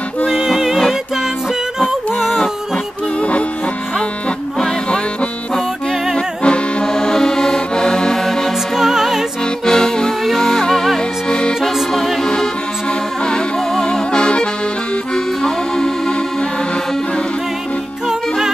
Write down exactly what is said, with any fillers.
We danced in a world of blue. How can my heart forget? Skies and blue were your eyes, just like the skirt I wore. Come back, little lady, come back.